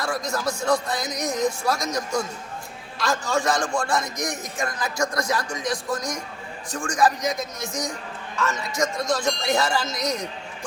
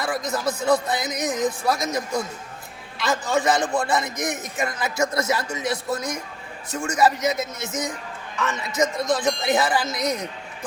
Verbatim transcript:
ఆరోగ్య సమస్యలు వస్తాయని శ్లోకం చెబుతోంది. ఆ దోషాలు పోవడానికి ఇక్కడ నక్షత్ర శాంతులు చేసుకొని శివుడికి అభిషేకం చేసి ఆ నక్షత్ర దోష పరిహారాన్ని